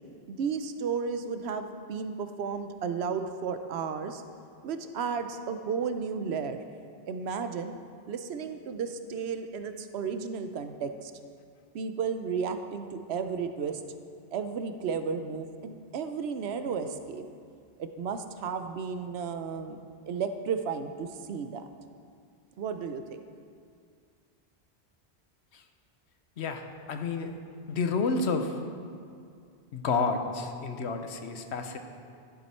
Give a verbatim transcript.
These stories would have been performed aloud for hours, which adds a whole new layer. Imagine listening to this tale in its original context. People reacting to every twist, every clever move, and every narrow escape. It must have been uh, electrifying to see that. What do you think? Yeah, I mean, the roles of gods in the Odyssey is fascinating.